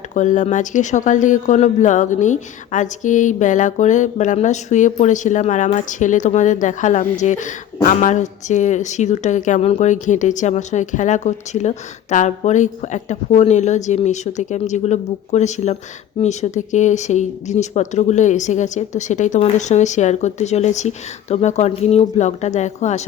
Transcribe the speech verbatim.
করলাম। আজকে সকাল থেকে কোনো ব্লগ নেই, আজকে এই বেলা করে মানে আমরা শুয়ে পড়েছিলাম আর আমার ছেলে তোমাদের দেখালাম যে আমার হচ্ছে সিঁদুরটাকে কেমন করে ঘেঁটেছে, আমার সঙ্গে খেলা করছিল। তারপরে একটা ফোন এলো যে মিশো থেকে আমি যেগুলো বুক করেছিলাম মিশো থেকে সেই জিনিসপত্রগুলো এসে গেছে, তো সেটাই তোমাদের সঙ্গে শেয়ার করতে চলেছি। তোমরা কন্টিনিউ ব্লগটা দেখো। আশা